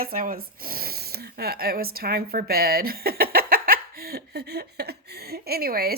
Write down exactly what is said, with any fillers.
I was, uh, it was time for bed. Anyways.